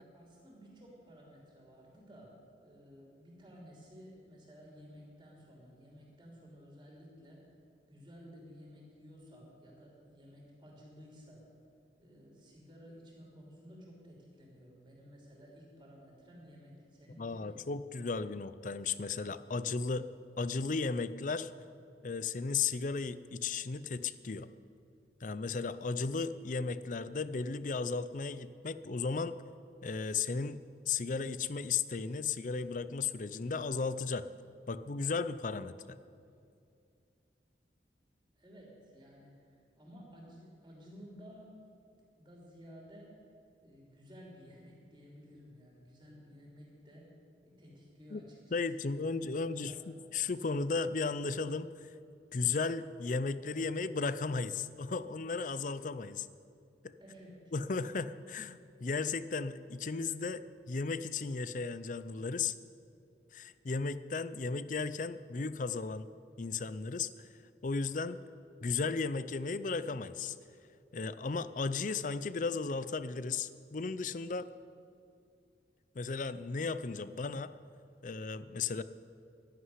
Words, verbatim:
Aslında birçok parametre vardı da bir tanesi mesela yemekten sonra, yemekten sonra özellikle güzel de bir yemek yiyorsak ya da yemek acılıysa e, sigara içme konusunda çok tetikleniyorum. Benim mesela ilk parametrem yemek. Senin Aa, çok güzel bir noktaymış mesela acılı acılı yemekler e, senin sigarayı içişini tetikliyor. Yani mesela acılı yemeklerde belli bir azaltmaya gitmek o zaman e, senin sigara içme isteğini, sigarayı bırakma sürecinde azaltacak. Bak bu güzel bir parametre. evet yani ama acı, acılıdan da ziyade e, güzel bir yemek diyebilirim yani güzel bir yemek de tetikliyor açıkçası. Dayıcığım önce, önce şu, şu konuda bir anlaşalım. Güzel yemekleri yemeyi bırakamayız. Onları azaltamayız. Evet. Gerçekten ikimiz de yemek için yaşayan canlılarız. Yemekten, yemek yerken büyük haz alan insanlarız. O yüzden güzel yemek yemeyi bırakamayız. Ee, ama acıyı sanki biraz azaltabiliriz. Bunun dışında mesela ne yapınca bana e, mesela